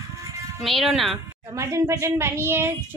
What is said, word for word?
মেরো না। টমাটন বাটন বানিয়ে